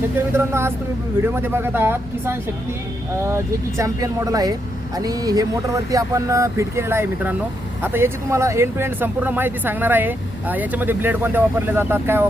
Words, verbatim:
शेतकरी मित्रांनो, आज तुम्ही व्हिडिओमध्ये बघत आहात किसान शक्ती जे की चॅम्पियन मॉडेल आहे आणि हे मोटरवरती आपण फिट केलेलं आहे मित्रांनो. आता याची तुम्हाला एंड टू एंड संपूर्ण माहिती सांगणार आहे. याच्यामध्ये ब्लेड कोणत्या वापरले जातात, काय